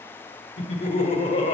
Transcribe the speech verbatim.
(no speech)